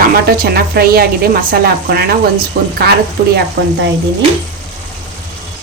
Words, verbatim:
Tomato ಚೆನ್ನಾಗಿ fry ಆಗಿದೆ, ಮಸಾಲೆ ಹಾಕ್ಕೊಳ್ಳೋಣ. ಒಂದು ಸ್ಪೂನ್ ಖಾರದ ಪುಡಿ ಹಾಕ್ಕೊತಾ ಇದ್ದೀನಿ.